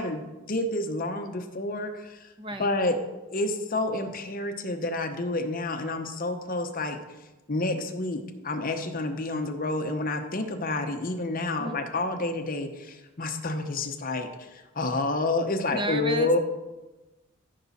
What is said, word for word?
did this long before, right. but it's so imperative that I do it now, and I'm so close. Like next week, I'm actually going to be on the road, and when I think about it, even now, mm-hmm. like all day today, my stomach is just like, oh, it's like, nervous.